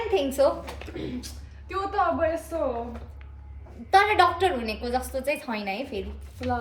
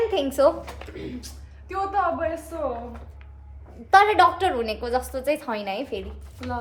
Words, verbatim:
Think so त्यो त अब यसो तर डक्टर हुनेको जस्तो चाहिँ छैन है फेरि।